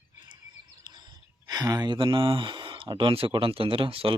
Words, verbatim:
ಇದನ್ನು ಅಡ್ವಾನ್ಸ್ ಕೊಡಂತಂದ್ರೆ ಸ್ವಲ್ಪ